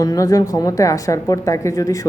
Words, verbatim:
অন্যজন ক্ষমতায় আসার পর তাকে যদি